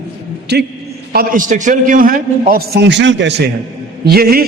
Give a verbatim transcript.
ठीक, अब स्ट्रक्चरल क्यों है और फंक्शनल कैसे है, यही